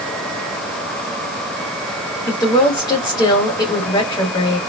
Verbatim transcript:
If the world stood still, it would retrograde.